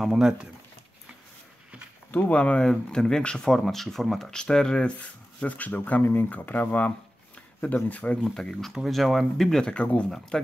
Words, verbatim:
monety. Tu mamy ten większy format, czyli format A cztery ze skrzydełkami, miękka oprawa. Wydawnictwo Egmont, tak jak już powiedziałem. Biblioteka główna. Tak